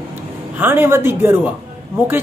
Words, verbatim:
हाणे वधीक ॻरो आहे मूंखे